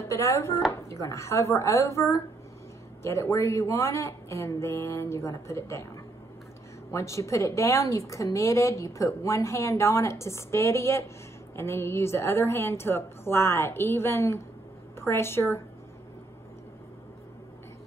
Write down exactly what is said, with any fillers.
Flip it over. You're going to hover over, get it where you want it, and then you're going to put it down. Once you put it down, you've committed. You put one hand on it to steady it, and then you use the other hand to apply even pressure